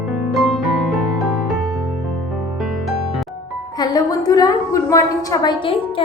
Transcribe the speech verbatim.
Hello বন্ধুরা, good morning সবাইকে।